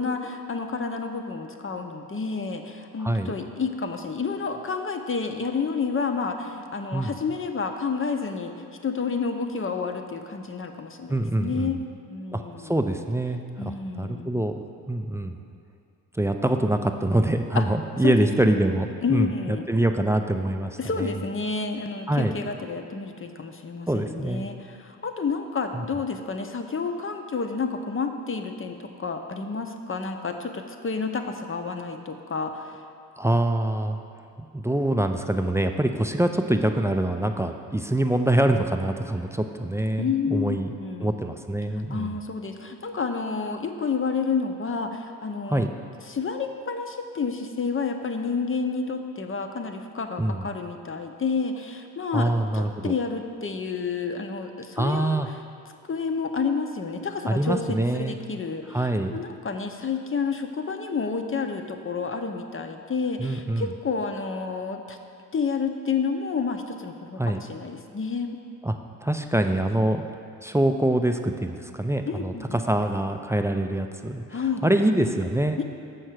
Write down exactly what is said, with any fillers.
な、あの、体の部分を使うので、あの、ちょっとはい。いいかもしれない。いろいろ考えてやるよりは、まあ、あの、うん。始めれば考えずに一通りの動きは終わるっていう感じになるかもしれないでうんうんうすね。ん。うあ、ん。そうですね。うあ、なるほん。ど。うんうん。と、やったことなかったので、ああ、の、家で一そうですか。人でも、ううん、やってん。みようかなって思いましたそうですね。ね。あの、はい。休憩がてらやってみるといいかもしれまそうせですね。んね。あとなんかうん。どうですかね、作業環境でなんか困っている点とかありますか？なんかちょっと机の高さが合わないとか。ああ、どうなんですか、でもね、やっぱり腰がちょっと痛くなるのは、なんか、椅子に問題あるのかなとかもちょっとうーね、思いん。思ってますね。うああ、ん。そうです。なんかあの、よく言われるのは、あの、はい。座りっぱなしっていう姿勢はやっぱり人間にとってはかなり負荷がかかうん。るみたいで、まあ、ああ、な立っるほど。てやるっていう、あの、それのああ。机もありますよね。高さが調あります節でね。きる。はい。ま、なんかね、最近あの、職場にも置いてあるところあるみたいで、うんうん。結構あの、立ってやるっていうのも、まあ、一つの方法かはい。もしれないですね。あ、確かにあの、昇降デスクっていうんですかね、あの、うん。高さが変えられるやつ。はい。あれいいですよね。